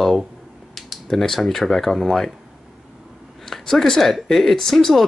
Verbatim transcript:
the next time you turn back on the light. So like I said, it, it seems a little